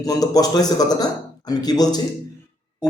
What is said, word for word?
মন্দ স্পষ্ট হয়েছে কথাটা? আমি কি বলছি?